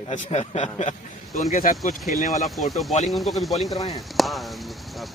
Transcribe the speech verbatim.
अच्छा तो उनके साथ कुछ खेलने वाला फोटो, बॉलिंग, उनको कभी बॉलिंग करवाए हैं? हाँ